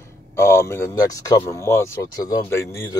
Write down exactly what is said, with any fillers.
um, in the next coming months. So to them, they need